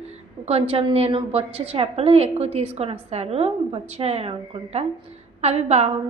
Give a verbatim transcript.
కొంచెం నేను బొచ్చ చేపలు ఎక్కువ తీసుకొని వస్తారు, బొచ్చ అనుకుంటా, అవి బాగుంటాయి.